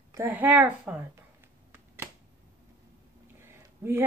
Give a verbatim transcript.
The Hierophant. We have